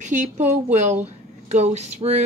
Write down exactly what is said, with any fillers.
people will go through